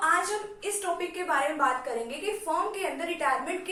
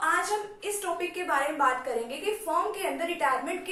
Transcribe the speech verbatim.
आज हम इस टॉपिक के बारे में बात करेंगे कि फर्म के अंदर रिटायरमेंट